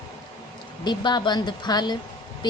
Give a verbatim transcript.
डिब्बाबंद फल